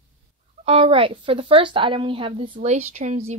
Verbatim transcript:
Alright, for the first item we have this lace trim zebra